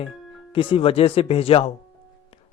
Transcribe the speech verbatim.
किसी वजह से भेजा हो